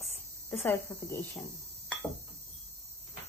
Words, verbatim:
the soil propagation.